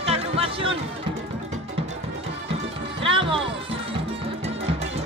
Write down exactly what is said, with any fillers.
Agrupación. ¡Bravo!